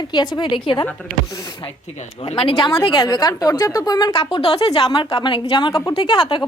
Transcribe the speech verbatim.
কি আছে ভাই দেখিয়ে দাও। হাতের কাপড়টা কিন্তু সাইড থেকে আসবে, মানে জামা থেকে আসবে, কারণ পর্যাপ্ত পরিমাণ কাপড় দেওয়া আছে জামার, মানে জামার কাপড় থেকে হাতের